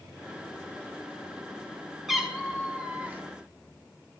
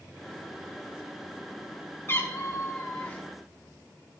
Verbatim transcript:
(no speech)